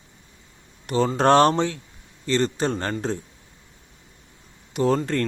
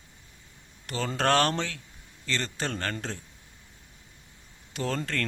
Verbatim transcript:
தோன்றாமை இருத்தல் நன்று. தோன்றி